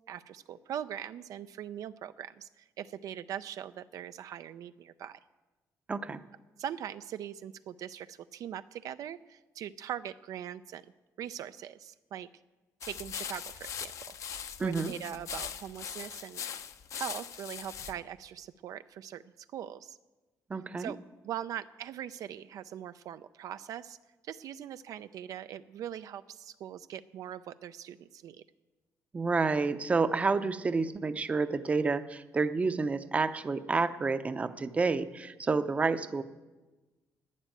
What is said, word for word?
after school programs, and free meal programs if the data does show that there is a higher need nearby. Okay. Sometimes cities and school districts will team up together to target grants and resources, like take in Chicago, for example, where the Mm-hmm. data about homelessness and health really helps guide extra support for certain schools. So, Okay. while not every city has a more formal process, just using this kind of data, it really helps schools get more of what their students need. Right. So, how do cities make sure the data they're using is actually accurate and up to date so the right school?